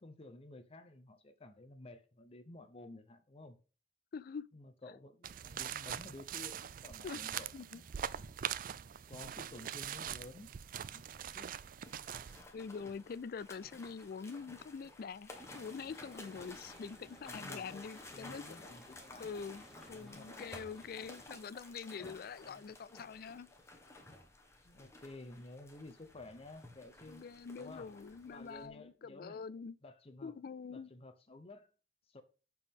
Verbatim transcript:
thông thường những người khác thì họ sẽ cảm thấy là mệt và đến mỏi mồm chẳng hạn, đúng không? Nhưng mà cậu vẫn đến bấm vào đứa kia, còn cậu có cái tổn thương rất là lớn. Được rồi, thế bây giờ tớ sẽ đi uống cốc nước đá, uống hết xong rồi bình tĩnh xong rồi làm đi cái nước. Ừ, ok ok, xong có thông tin gì tớ lại gọi cho cậu sau nhá. Ok, nhớ giữ gìn sức khỏe nhá. Vậy chứ, ok, biết rồi, bye bye, cảm ơn. Đặt trường hợp, đặt trường hợp xấu nhất,